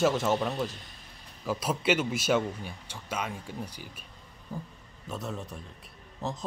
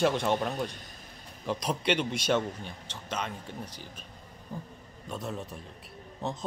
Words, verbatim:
하고 작업을 한 거지. 그러니까 덮개도 무시하고 그냥 적당히 끝냈어. 이렇게 어? 너덜너덜 이렇게 어?